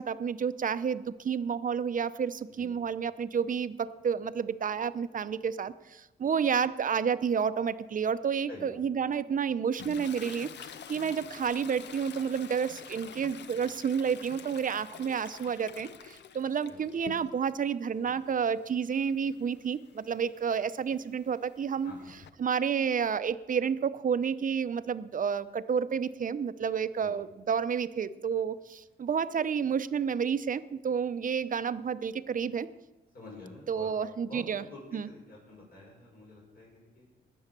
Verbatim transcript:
आपने जो चाहे दुखी माहौल हो या फिर सुखी माहौल में आपने जो भी वक़्त मतलब बिताया अपनी फैमिली के साथ, वो याद आ जाती है ऑटोमैटिकली। और तो एक ये गाना इतना इमोशनल है मेरे लिए कि मैं जब खाली बैठती हूँ तो मतलब अगर इन केस अगर सुन लेती हूँ तो मेरे आँखों में आँसू आ जाते हैं। तो मतलब क्योंकि ये ना बहुत सारी दर्दनाक चीज़ें भी हुई थी। मतलब एक अ, ऐसा भी इंसिडेंट हुआ था कि हम हमारे अ, एक पेरेंट को खोने की मतलब अ, कटोर पे भी थे, मतलब एक अ, दौर में भी थे। तो बहुत सारी इमोशनल मेमोरीज़ हैं, तो ये गाना बहुत दिल के करीब है। समझ गया मैं तो और जी, जी। बहुत खूबसूरती हुँ। से देखिए आपने बताया है और मुझे लगता है कि देखिए